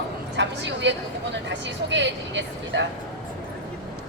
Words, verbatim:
잠시 후에 그 부분을 다시 소개해 드리겠습니다.